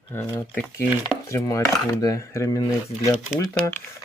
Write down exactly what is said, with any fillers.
Такий тримач буде ремінець для пульта.